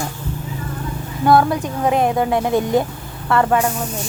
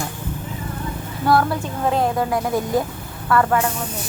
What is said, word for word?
Normal chicken കറി ആയതുകൊണ്ട് തന്നെ വലിയ ആർഭാടങ്ങളൊന്നുമില്ല.